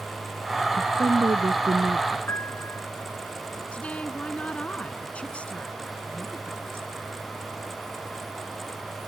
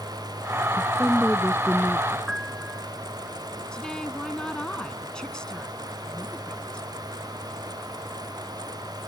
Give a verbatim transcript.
Defender was beneath. Today, why not I, the trickster?